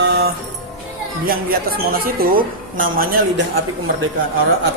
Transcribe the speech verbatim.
Uh, yang di atas Monas itu namanya Lidah Api Kemerdekaan.